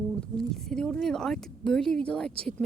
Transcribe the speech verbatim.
Olduğunu hissediyorum ve artık böyle videolar çekmek